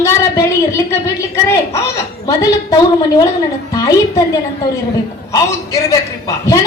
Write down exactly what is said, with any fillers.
ಬಂಗಾರ ಬೆಳ್ಳಿ ಇರ್ಲಿಕ್ಕ ಬಿಡ್ಲಿಕ್ಕರೆ ಮೊದಲು ತವ್ರ ಮನಿ ಒಳಗ ನನ್ನ ತಾಯಿ ತಂದೆ ನಂತವ್ರು ಇರಬೇಕು. ಹೌದು ಇರಬೇಕ್ರಿಪ್ಪ.